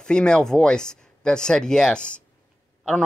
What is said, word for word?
female voice that said yes.